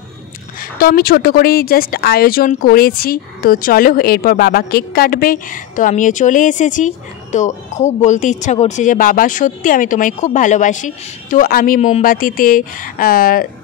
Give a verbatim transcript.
তো আমি ছোট করেই জাস্ট আয়োজন করেছি। তো চলো এরপর বাবা কেক কাটবে, তো আমিও চলে এসেছি। তো খুব বলতে ইচ্ছা করছে যে বাবা সত্যি আমি তোমায় খুব ভালোবাসি। তো আমি মোমবাতিতে